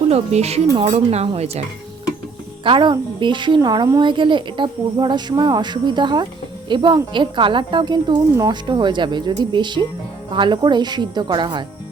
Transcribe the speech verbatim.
গুলো বেশি নরম না হয়ে যায়, কারণ বেশি নরম হয়ে গেলে এটা পুর ভরার সময় অসুবিধা হয় এবং এর কালারটাও কিন্তু নষ্ট হয়ে যাবে যদি বেশি ভালো করে সিদ্ধ করা হয়।